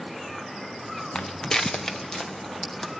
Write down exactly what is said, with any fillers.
(no speech)